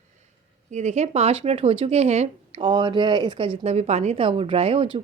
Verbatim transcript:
ये देखें पाँच मिनट हो चुके हैं और इसका जितना भी पानी था वो ड्राई हो चुका